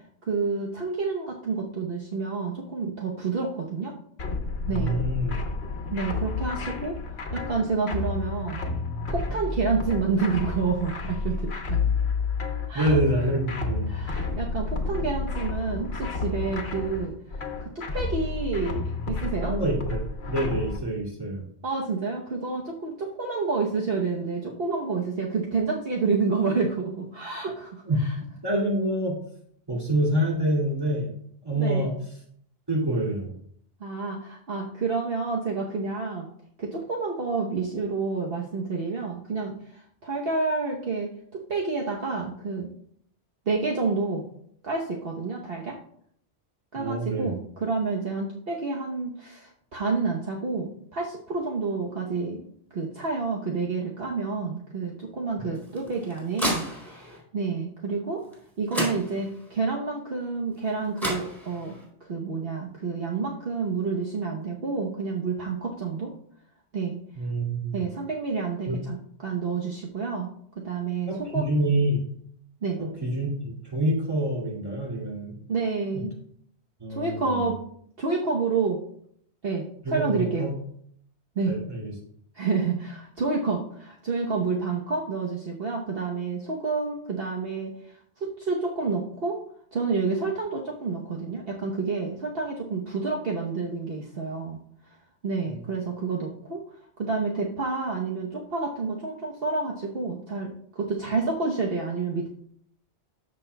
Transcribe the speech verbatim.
그 참기름 같은 것도 넣으시면 조금 더 부드럽거든요. 네. 음. 네, 그렇게 하시고 약간 제가 그러면 폭탄 계란찜 만드는 거 알려드릴까요? 네네네, 알려드릴게요. 약간 폭탄 계란찜은 혹시 집에 그, 그 뚝배기 있으세요? 한 거 있고요. 네네, 있어요, 있어요. 아 진짜요? 그거 조금 조그만 거 있으셔야 되는데 조그만 거 있으세요? 그 된장찌개 그리는 거 말고. 다른 거 없으면 사야 되는데 아마 네. 쓸 거예요. 아, 아 그러면 제가 그냥 그 조그만 거 위주로 말씀드리면 그냥 달걀 이렇게 뚝배기에다가 그 네 개 정도 깔 수 있거든요, 달걀. 어, 네. 까가지고 그러면 이제 한 뚝배기 한 다는 안 차고 팔십 퍼센트 정도까지 그 차요. 그 네 개를 까면 그 조그만 그 뚝배기 안에. 네, 그리고 이거는 이제 계란만큼 계란 그 어 그 뭐냐 그 양만큼 물을 넣으시면 안 되고 그냥 물 반 컵 정도. 네, 네, 음, 삼백 밀리리터 안 되게 그 잠깐 넣어주시고요. 그 다음에 컵 소금. 기준이, 네, 컵 기준이 종이컵인가요? 아니면 네, 어떻게? 아, 종이컵 종이컵으로 네 설명드릴게요. 종이컵? 네, 네, 알겠습니다. 종이컵, 종이컵 물 반 컵 넣어주시고요. 그 다음에 소금, 그 다음에 후추 조금 넣고, 저는 여기 설탕도 조금 넣거든요. 약간 그게 설탕이 조금 부드럽게 만드는 게 있어요. 네, 음, 그래서 그거 넣고, 그 다음에 대파 아니면 쪽파 같은 거 총총 썰어가지고 잘, 그것도 잘 섞어주셔야 돼요. 아니면 밑,